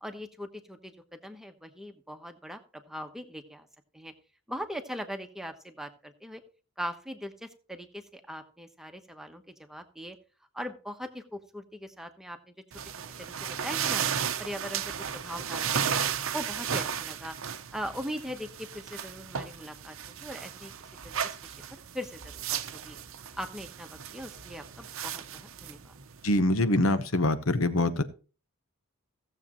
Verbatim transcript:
और ये छोटे-छोटे जो कदम हैं वही बहुत बड़ा प्रभाव भी लेके आ सकते हैं। बहुत ही अच्छा लगा देखिए आपसे बात करते हुए, काफ़ी दिलचस्प तरीके से आपने सारे सवालों के जवाब दिए और बहुत ही खूबसूरती के साथ में आपने जो छोटे-छोटे तरीके बताए हैं ना पर्यावरण पर जो प्रभाव डालने के, वो बहुत ही अच्छा लगा। अ, उम्मीद है देखिए फिर से ज़रूर हमारी मुलाकात होगी और ऐसे ही किसी दिलचस्प विषय पर फिर से ज़रूर बात होगी। आपने इतना वक़्त दिया उसके लिए आपका बहुत-बहुत धन्यवाद। जी, मुझे भी ना आपसे बात करके बहुत